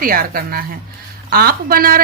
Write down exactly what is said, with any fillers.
तैयार करना है। आप बना